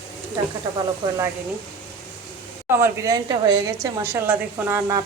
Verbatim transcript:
ঢাকাটা ভালো করে লাগেনি। আমার বিরিয়ানিটা হয়ে গেছে মাশাআল্লাহ। দেখুন আর না